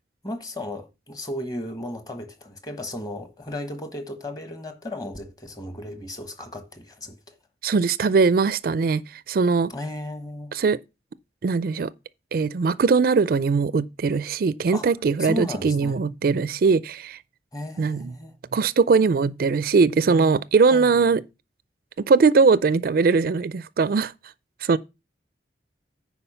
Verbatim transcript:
マキさんはそういうもの食べてたんですか？やっぱそのフライドポテト食べるんだったらもう絶対そのグレービーソースかかってるやつみたいそうです。食べましたね。その、な。ええ、それ、なんて言うんでしょう。えっと、マクドナルドにも売ってるし、ケンタッあ、キーフライドそうなチキンにもんですね。売ってるし、なん、えコストコにも売ってるし、で、その、いろえ、んなええ、ポテトごとに食べれるじゃないですか。その